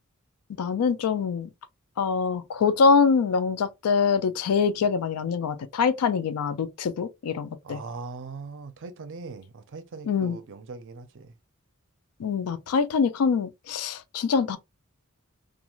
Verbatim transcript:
나는 좀, 어, 고전 명작들이 제일 기억에 많이 남는 것 같아. 타이타닉이나 노트북, 이런 것들. 아, 타이타닉. 아, 음, 타이타닉도 명작이긴 하지. 음, 나 타이타닉 한, 진짜 나